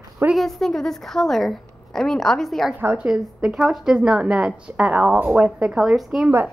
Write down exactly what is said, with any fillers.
What do you guys think of this color? I mean, obviously our couches, the couch does not match at all with the color scheme, but